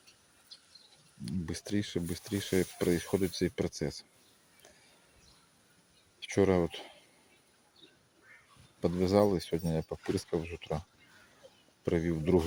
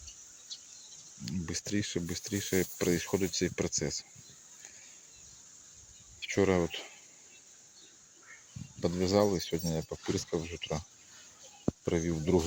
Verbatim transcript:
Бистріше, бистріше відбувається цей процес. Вчора от підв'язали, сьогодні я попирскав з утра, провів другу